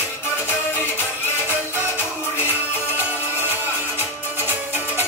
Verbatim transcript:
(no speech)